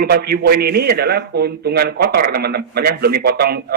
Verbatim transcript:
empat view point ini adalah keuntungan kotor teman-teman yang belum dipotong